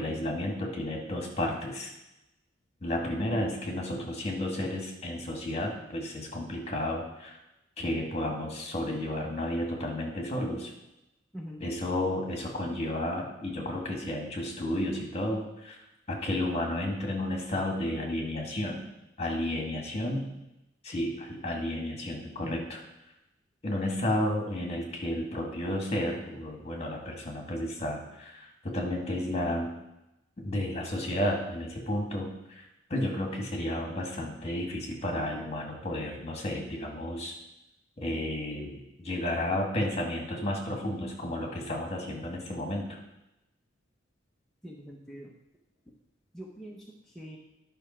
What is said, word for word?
El aislamiento tiene dos partes. La primera es que nosotros, siendo seres en sociedad, pues es complicado que podamos sobrellevar una vida totalmente solos. Uh-huh. Eso, eso conlleva, y yo creo que se ha hecho estudios y todo, a que el humano entre en un estado de alienación. Alienación, sí, alienación, correcto. En un estado en el que el propio ser, bueno, la persona pues está totalmente aislada de la sociedad. En ese punto, pues yo creo que sería bastante difícil para el humano poder, no sé, digamos, eh, llegar a pensamientos más profundos como lo que estamos haciendo en este momento. Tiene sentido. Yo pienso que